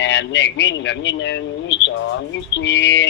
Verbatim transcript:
เลขวิ่งกับมีหนึ่งมีสองมีสี่